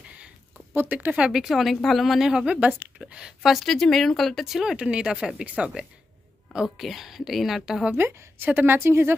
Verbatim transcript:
প্রত্যেকটা ফ্যাব্রিক্স অনেক ভালো মানের হবে। বাস ফার্স্টের যে মেরুন কালারটা ছিল এটা নিদা ফ্যাব্রিক্স হবে। ওকে, এটা ইনারটা হবে, সাথে ম্যাচিং হিজাব